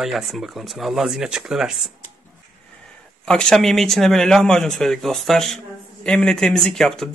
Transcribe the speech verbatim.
Gelsin bakalım sana. Allah zihin açıklığı versin. Akşam yemeği içine böyle lahmacun söyledik dostlar. Emine temizlik yaptı.